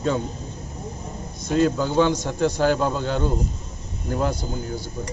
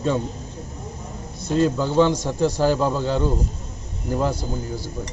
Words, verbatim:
శ్రీ భగవాన్ సత్యసాయిబాబా గారు నివాసము నియోజకవర్గం.